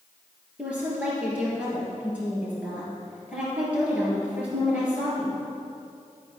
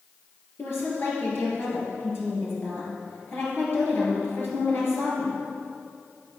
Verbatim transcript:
You are so like your dear brother, continued Isabella, that I quite doted on him the first moment I saw him.